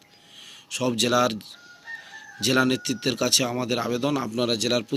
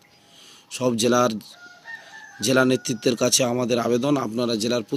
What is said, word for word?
সব জেলার জেলা নেতৃত্বের কাছে আমাদের আবেদন, আপনারা জেলার